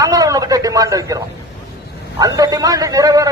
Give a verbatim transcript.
நாங்களும் உங்ககிட்ட டிமாண்ட் வைக்கிறோம். அந்த டிமாண்ட் நிறைவேற